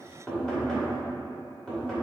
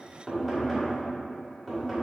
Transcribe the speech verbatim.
(no speech)